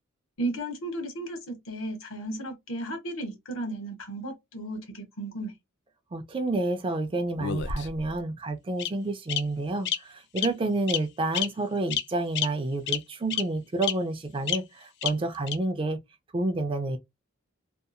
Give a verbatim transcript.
의견 충돌이 생겼을 때 자연스럽게 합의를 이끌어내는 방법도 되게 궁금해. 어, 팀 내에서 의견이 Will 많이 it? 다르면 갈등이 생길 수 있는데요. 이럴 때는 일단 서로의 입장이나 이유를 충분히 들어보는 시간을 먼저 갖는 게 도움이 된다는